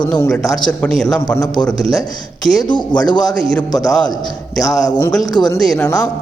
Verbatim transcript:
வந்து உங்களை டார்ச்சர் பண்ணி எல்லாம் பண்ண போகிறதில்ல. கேது வலுவாக இருப்பதால் உங்களுக்கு வந்து என்னென்னா